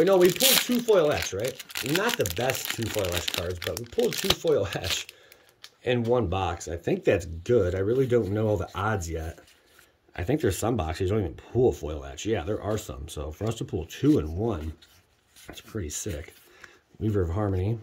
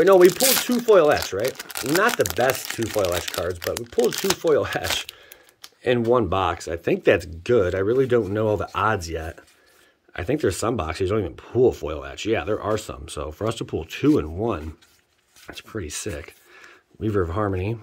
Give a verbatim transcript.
No, we pulled two foil etch, right? Not the best two foil etch cards, but we pulled two foil etch in one box. I think that's good. I really don't know all the odds yet. I think there's some boxes you don't even pull foil etch. Yeah, there are some. So for us to pull two in one, that's pretty sick. Weaver of Harmony.